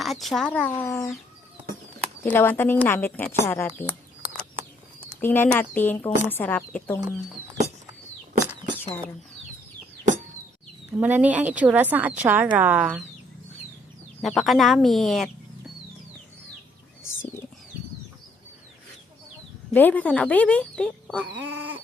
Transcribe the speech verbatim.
Atsara. Tilawan taning namit nga atsara, bi. Tingnan natin kung masarap itong atsara. Muna ni ang itsura sang atsara. Napakanamit. See. Baby, tanaw, baby. Baby. Oh.